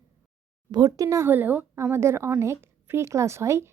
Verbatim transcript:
ভর্তি না হলেও আমাদের অনেক ফ্রি ক্লাস হয়